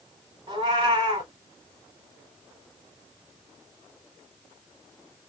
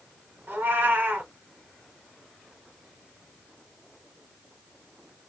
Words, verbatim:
(no speech)